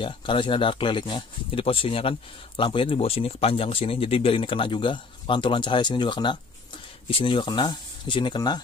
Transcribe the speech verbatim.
ya, karena sini ada akriliknya. Jadi posisinya kan lampunya di bawah sini kepanjang ke sini, jadi biar ini kena juga, pantulan cahaya sini juga kena, di sini juga kena, di sini kena,